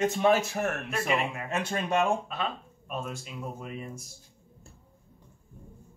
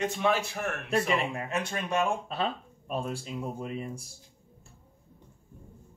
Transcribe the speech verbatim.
It's my turn. They're so getting there. Entering battle. Uh huh. All those Inglewoodians.